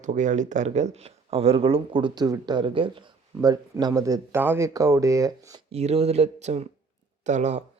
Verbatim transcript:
தொகை அளித்தார்கள், அவர்களும் கொடுத்து விட்டார்கள். பட் நமது தாவேக்காவுடைய இருபது லட்சம் தலா